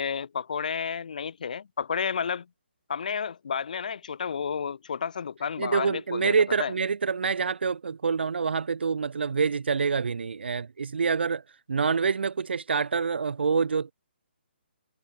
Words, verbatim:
पकोड़े नहीं थे पकोड़े मतलब हमने बाद में ना एक छोटा वो छोटा सा दुकान नहीं बाहर में देखो, खोल दिया था मेरी पता तरफ है। मेरी तरफ मैं जहाँ पे खोल रहा हूँ ना वहाँ पे तो मतलब वेज चलेगा भी नहीं, अ, इसलिए अगर नॉन वेज में कुछ स्टार्टर हो जो